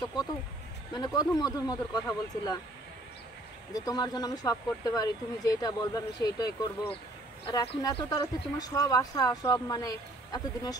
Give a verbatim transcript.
তো কত মানে কত মধুর মধুর কথা বলছিলা যে তোমার জন্য আমি সব করতে পারি, তুমি যেটা বলবে আমি সেইটাই করব। আর এখন এত তাড়াতাড়ি তোমার সব আশা সব মানে এতদিনের